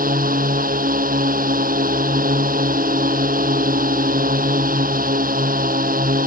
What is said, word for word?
(no speech)